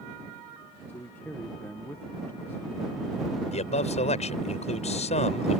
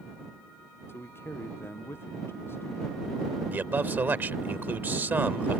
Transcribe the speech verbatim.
So we carry them with us. The above selection includes some of